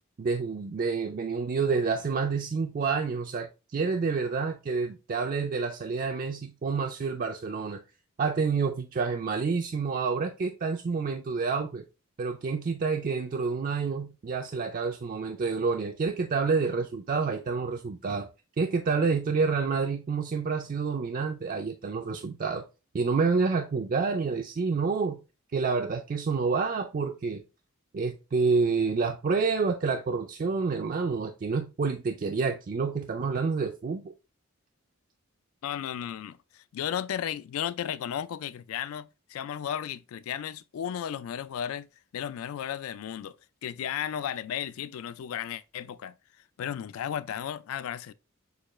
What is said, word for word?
de, ju- de venir hundido desde hace más de cinco años. O sea, ¿quieres de verdad que te hable de la salida de Messi, cómo ha sido el Barcelona? Ha tenido fichajes malísimos, ahora es que está en su momento de auge, pero ¿quién quita de que dentro de un año ya se le acabe su momento de gloria? ¿Quieres que te hable de resultados? Ahí están los resultados. ¿Quieres que te hable de historia de Real Madrid, cómo siempre ha sido dominante? Ahí están los resultados. Y no me vengas a jugar ni a decir, no, que la verdad es que eso no va porque este, las pruebas, que la corrupción, hermano, aquí no es politiquería, aquí lo que estamos hablando es de fútbol. No, no, no, no, no. Yo no te re- yo no te reconozco que Cristiano sea mal jugador porque Cristiano es uno de los mejores jugadores, de los mejores jugadores del mundo. Cristiano, Gareth Bale, sí, tuvieron su gran e- época, pero nunca aguantaron al Barcelona.